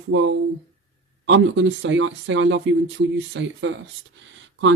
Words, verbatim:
well, I'm not going to say I say I love you until you say it first.